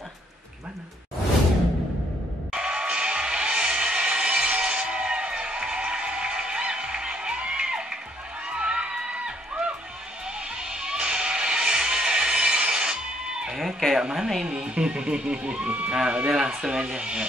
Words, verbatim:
Gimana? Eh, kayak mana ini? Nah, udah langsung aja.